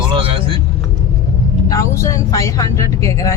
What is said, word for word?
Thousand five hundred के